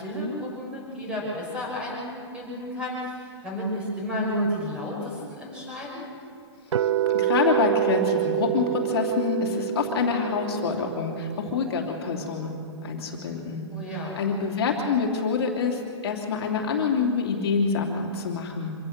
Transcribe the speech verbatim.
Familiengruppenmitglieder besser einbinden kann, damit nicht immer nur die Lautesten entscheiden? Gerade bei kreativen Gruppenprozessen ist es oft eine Herausforderung, auch ruhigere Personen einzubinden. Oh ja. Eine bewährte Methode ist, erstmal eine anonyme Ideensammlung zu machen.